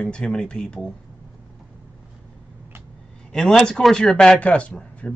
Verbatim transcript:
too many people. Unless, of course, you're a bad customer. If you're